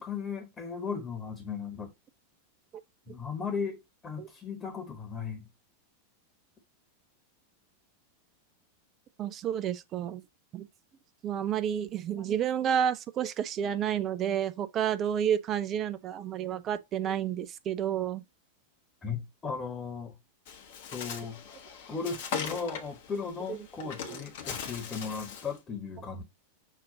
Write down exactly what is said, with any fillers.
金、えーゴルフを始めるんだ。あまり、えー聞いたことがない。あ、そうですか。まあ、あまり自分がそこしか知らないので、他どういう感じなのかあんまり分かってないんですけど、あのーと、ゴルフのプロのコーチに教えてもらったっていう感